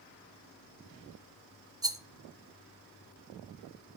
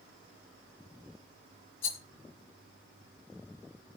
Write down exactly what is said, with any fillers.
(no speech)